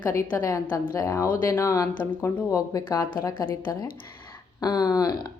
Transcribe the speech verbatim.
ಕರೀತಾರೆ ಅಂತಂದರೆ ಹೌದೇನೋ ಅಂತ ಅಂದ್ಕೊಂಡು ಹೋಗ್ಬೇಕು, ಆ ಥರ ಕರೀತಾರೆ.